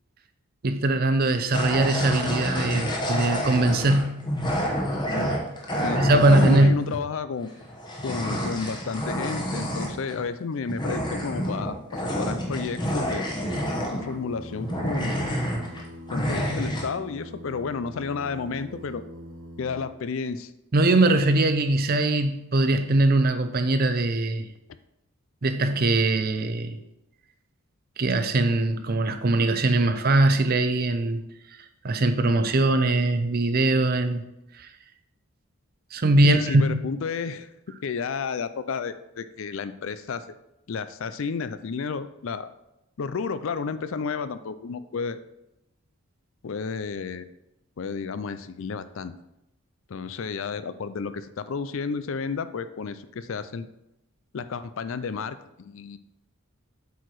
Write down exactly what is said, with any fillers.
Ir tratando de desarrollar esa habilidad de, de convencer. Quizá para tener... Uno trabaja con, con, con bastante gente, entonces a veces me, me presta como para, para lograr proyectos de, de formulación del Estado y eso, pero bueno, no salió nada de momento, pero queda la experiencia. No, yo me refería a que quizá ahí podrías tener una compañera de, de estas que, que hacen como las comunicaciones más fáciles ahí, en, hacen promociones, videos, en, son bien... Sí, pero el punto es que ya, ya toca de, de que la empresa se, las asigne, se asigne los, la, los rubros. Claro, una empresa nueva tampoco uno puede, puede, puede digamos, exigirle bastante. Entonces, ya de acuerdo a lo que se está produciendo y se venda, pues con eso es que se hacen las campañas de marketing y,